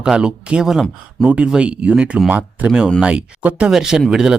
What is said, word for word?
అమ్మకాలు కేవలం నూట ఇరవై యూనిట్లు మాత్రమే ఉన్నాయి. కొత్త వెర్షన్ విడుదల